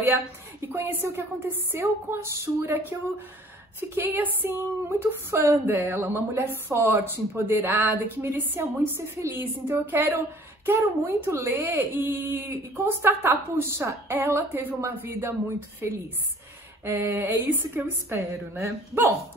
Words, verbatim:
e conheci o que aconteceu com a Shura, que eu fiquei assim muito fã dela, uma mulher forte, empoderada, que merecia muito ser feliz. Então eu quero, quero muito ler e, e constatar, puxa, ela teve uma vida muito feliz. É, é isso que eu espero, né? Bom,